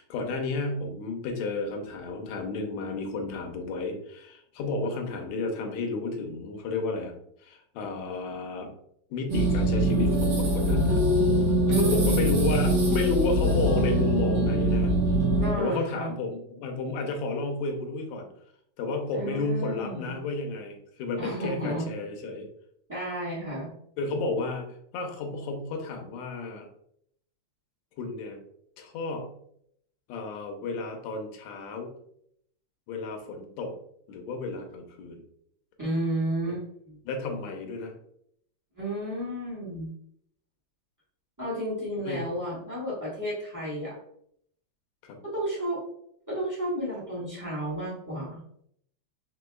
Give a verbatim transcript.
ก่อนหน้านี้ผมไปเจอคำถามคำถามหนึ่งมามีคนถามผมไว้เขาบอกว่าคำถามที่จะทำให้รู้ถึงเขาเรียกว่าอะไรอะเอ่อมิติการใช้ชีวิตของคนคนนั้นนะคือผมก็ไม่รู้ว่าไม่รู้ว่าเขามองในมุมมองไหนนะครับแต่ว่าเขาถามผมมันผมอาจจะขอลองคุยกับคุณอุ้ยก่อนแต่ว่าผมไม่รู้ผลลัพธ์นะว่ายังไงคือมันเป็นแค่การแชร์เฉยได้ค่ะๆคือเขาบอกว่าถ้าเขาเขาเขาถามว่าคุณเนี่ยชอบเอ่อเวลาตอนเช้าเวลาฝนตกหรือว่าเวลากลางคืนอืมและทำไมด้วยนะอืมเอาจริงๆไม่แล้วอ่ะถ้าเกิดประเทศไทยอ่ะครับก็ต้องชอบก็ต้องชอบเวลาตอนเช้ามากกว่า